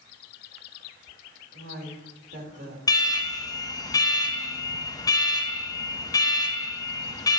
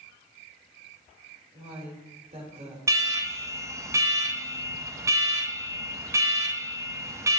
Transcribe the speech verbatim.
Hai, tante.